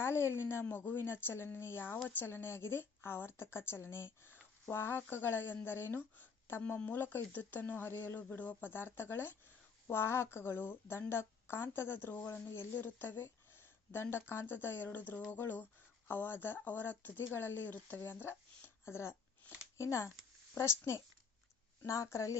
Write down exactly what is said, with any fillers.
ಶಾಲೆಯಲ್ಲಿನ ಮಗುವಿನ ಚಲನೆ ಯಾವ ಚಲನೆಯಾಗಿದೆ? ಆವರ್ತಕ ಚಲನೆ. ವಾಹಕಗಳ ಎಂದರೇನು? ತಮ್ಮ ಮೂಲಕ ವಿದ್ಯುತ್ತನ್ನು ಹರಿಯಲು ಬಿಡುವ ಪದಾರ್ಥಗಳೇ ವಾಹಕಗಳು. ದಂಡಕಾಂತದ ಧ್ರುವಗಳನ್ನು ಎಲ್ಲಿರುತ್ತವೆ? ದಂಡಕಾಂತದ ಎರಡು ಧ್ರುವಗಳು ಅವದ ಅವರ ತುದಿಗಳಲ್ಲಿ ಇರುತ್ತವೆ. ಅಂದ್ರೆ ಅದರ ಇನ್ನು ಪ್ರಶ್ನೆ ನಾಲ್ಕರಲ್ಲಿ